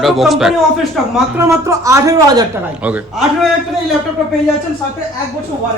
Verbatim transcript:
Company of stock মাত্র মাত্র আঠারো হাজার টাকায়। আঠারো হাজার টাকায় এই ল্যাপটপটা পেয়ে যাচ্ছেন, সাথে এক বছর ওয়ারেন্টি।